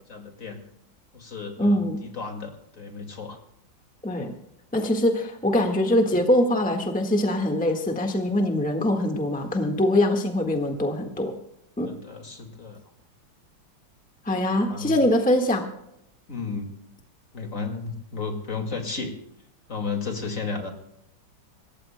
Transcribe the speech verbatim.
这样的店都是嗯低端的，对，没错。对。那其实我感觉这个结构化来说跟新西兰很类似，但是因为你们人口很多嘛，可能多样性会比我们多很多。是嗯，的，是的。好呀，谢谢你的分享。嗯，没关，不不用客气。那我们这次先聊了。